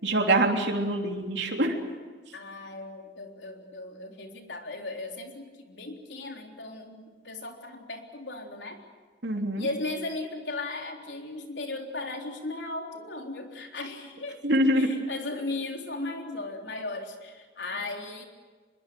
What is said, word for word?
Jogar mochila no lixo. Ah, eu eu eu eu eu revidava. Eu eu sempre fui peque bem pequena, então o pessoal ficava perturbando, né. E as Uhum. minhas amigas porque lá aqui no interior do Pará a gente não é alto não, viu. Aí mas os meninos são mais maiores. Aí